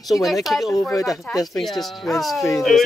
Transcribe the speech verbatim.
So you when I kick it over, the, the things just went straight into the